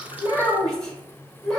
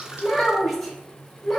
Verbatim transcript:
Mouse.